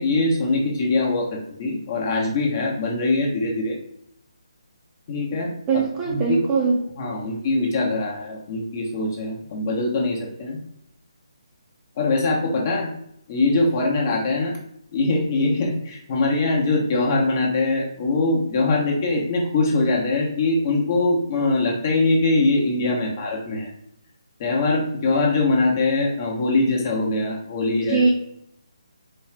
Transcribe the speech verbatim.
ये सोने की चिड़िया हुआ करती थी और आज भी है, बन रही है धीरे-धीरे। ठीक है, अब बिल्कुल, उनकी बिल्कुल। हाँ, उनकी विचारधारा है, उनकी सोच है, अब बदल तो नहीं सकते हैं। और वैसे आपको पता है, ये जो फॉरेनर आते हैं ना, ये ये हमारे यहाँ जो त्योहार मनाते हैं, वो त्योहार देख के इतने खुश हो जाते हैं कि उनको अ, लगता ही नहीं है कि ये इंडिया में, भारत में है। त्योहार त्योहार जो मनाते हैं, अ, होली जैसा हो गया, होली है, जी।